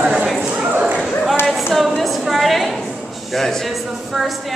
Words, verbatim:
All right, so this Friday Guys. is the first